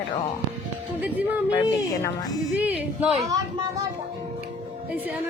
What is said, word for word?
Pero, barbecue naman. Noy! Ay, si ano